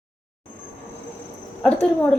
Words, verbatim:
അടുത്തൊരു മോഡൽ